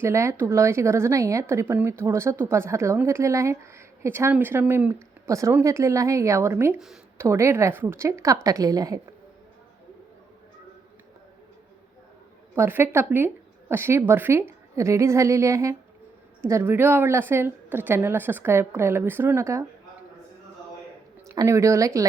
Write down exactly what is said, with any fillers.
घेतलेलं आहे. तूप लावायची गरज नाही आहे, तरी पण मी थोडंसं तुपाचा हात लावून घेतलेला आहे. हे छान मिश्रण मी पसरवून घेतलेलं आहे. यावर मी थोडे ड्रायफ्रूटचे काप टाकलेले आहेत. परफेक्ट आपली अशी बर्फी रेडी झालेली आहे. जर व्हिडिओ आवडला असेल तर चॅनलला सबस्क्राईब करायला विसरू नका आणि व्हिडिओला एक लाईक